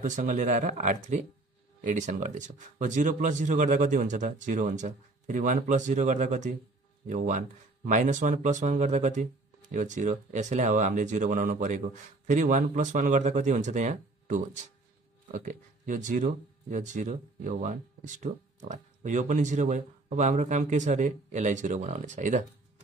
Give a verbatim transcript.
सँग लिएर आएर आठ थ्री एडिसन गर्दैछु। अब जीरो प्लस जीरो गर्दा कति हुन्छ त जीरो हुन्छ। फेरि वन प्लस जीरो गर्दा कति यो one, minus one plus one गर्दा कति यो जीरो, यसैले अब हामीले जीरो बनाउनु परेको। फेरि वन प्लस वन गर्दा कति हुन्छ त यहाँ टू हुन्छ। Okay yo zero yo zero yo one is to one, यो पनि जीरो भयो। अब हाम्रो काम के छ अरे यसलाई जीरो बनाउने छ है त।